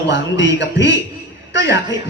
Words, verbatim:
หวังดีกับพี่ก็อยากให้